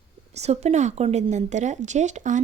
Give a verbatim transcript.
ಸೊಪ್ಪನ್ನು ಹಾಕ್ಕೊಂಡಿದ ನಂತರ ಜಸ್ಟ್ ಆ